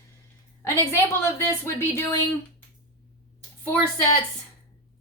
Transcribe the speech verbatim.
An example of this would be doing four sets